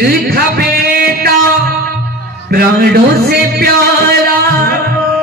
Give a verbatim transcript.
था बेटा प्राणों से प्यारा